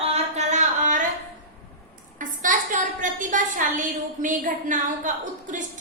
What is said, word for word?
और कला और स्पष्ट और प्रतिभाशाली रूप में घटनाओं का उत्कृष्ट